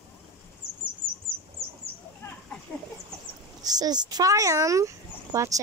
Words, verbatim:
This is Triumph. Watch it.